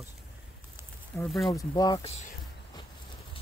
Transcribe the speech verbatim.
I'm going to bring over some blocks.